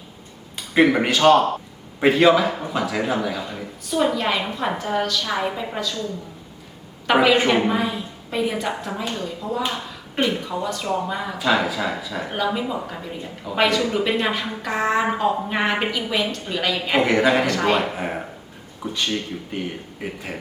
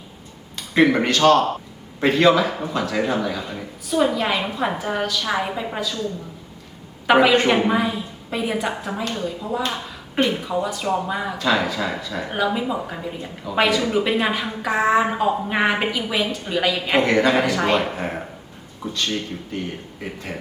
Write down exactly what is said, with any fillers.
กลิ่นแบบนี้ชอบไปเที่ยวไหมน้องขวัญใช้ทำอะไรครับอันนี้ส่วนใหญ่น้องขวัญจะใช้ไปประชุมแต่ไปเรียนไม่ไปเรียนจะจะไม่เลยเพราะว่ากลิ่นเขาว่า strong มากใช่ใช่ใช่เราไม่เหมาะกับการไปเรียน okay. ไปชุมหรือเป็นงานทางการออกงานเป็นอีเวนต์หรืออะไรอย่างเงี้ยโอเคถ้างั้นเห็นด้วย Gucci Guilty Intent